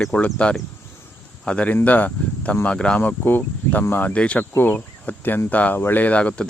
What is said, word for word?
ಮಾಡಿಕೊಳ್ಳುತ್ತಾರೆ. ಅದರಿಂದ ತಮ್ಮ ಗ್ರಾಮಕ್ಕೂ ತಮ್ಮ ದೇಶಕ್ಕೂ ಅತ್ಯಂತ ಒಳ್ಳೆಯದಾಗುತ್ತದೆ.